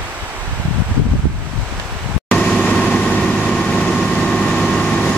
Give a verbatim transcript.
(no speech)